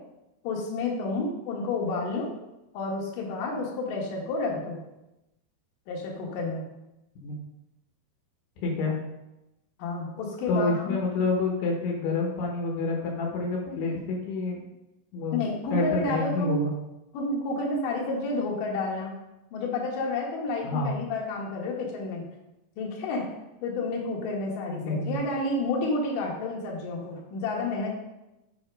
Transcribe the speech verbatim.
उसमें तुम उनको उबाल लो और उसके बाद उसको प्रेशर को रख दो, प्रेशर कुकर में। ठीक है। हाँ, उसके तो बाद इसमें मतलब कैसे गर्म पानी वगैरह करना पड़ेगा पहले से कि नहीं, कुकर में डालो तो तुम कुकर में सारी सब्जियां धोकर डालना। मुझे पता चल रहा है तुम लाइफ में हाँ। पहली बार काम कर रहे हो किचन में, ठीक है। तो तुमने कुकर में सारी सब्जियां डाली, मोटी मोटी काट लो इन सब्जियों को, ज्यादा मेहनत